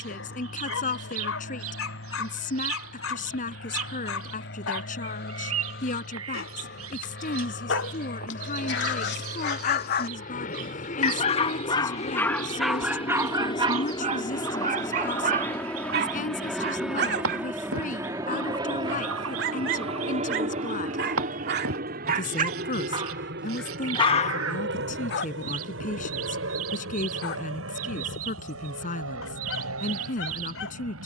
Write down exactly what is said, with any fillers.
fugitives and cuts off their retreat, and smack after smack is heard after their charge. The otter backs, extends his fore and hind legs far out from his body, and spreads his wings so as to offer as much resistance as possible. His ancestors' life of a free, out-of-door life had entered into his blood. To say it first, I was thankful for all the tea-table occupations, which gave her an excuse for keeping silence, and him an opportunity